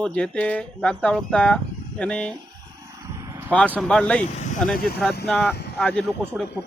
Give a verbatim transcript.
જે તે લાગતા વળગતા એની ભાર સંભાળ લઈ અને જે થરાદના આ જે લોકો જોડે